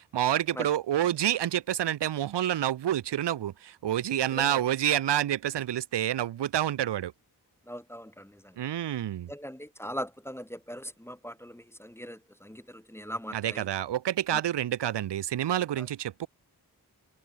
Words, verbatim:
మా వాడికిప్పుడు ఓజీ అని చెప్పేసానంటే మొహంలో నవ్వు, చిరునవ్వు. ఓజీ అన్నా, నిజంగా. ఓజీ అన్నా అని చెప్పేసని పిలిస్తే నవ్వుతా ఉంటాడు వాడు. నవ్వుతా ఉంటాడు నిజంగా. హ్మ్. నిజంగా అండి. చాలా అద్భుతంగా చెప్పారు. సినిమా పాటలు మీ సంగీర సంగీత రుచిని ఎలా అదే మార్చాయి? కదా! ఒకటి కాదు, రెండు కాదండి. సినిమాల గురించి చెప్పుకుంటూ